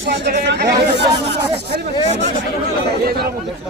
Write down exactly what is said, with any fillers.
Hey,